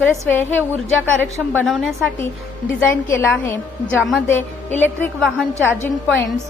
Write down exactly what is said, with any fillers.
expressway हे ऊर्जा कार्यक्षम बनवण्यासाठी डिझाईन केला आहे, ज्यामध्ये इलेक्ट्रिक वाहन चार्जिंग पॉइंट्स